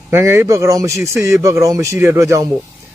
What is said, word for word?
နိုင်ငံရေး background မရှိစစ်ရေး background မရှိတဲ့အတွက်ကြောင့်မို့